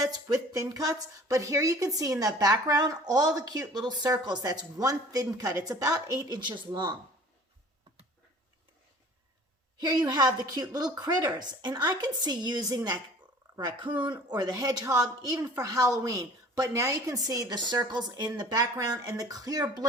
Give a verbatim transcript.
with thin cuts, but here you can see in the background all the cute little circles. That's one thin cut. It's about eight inches long. Here you have the cute little critters, and I can see using that raccoon or the hedgehog even for Halloween, but now you can see the circles in the background and the clear blue